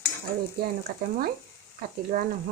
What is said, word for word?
আৰু এতিয়া এনেকুৱাতে মই কাটি লোৱা নহয়।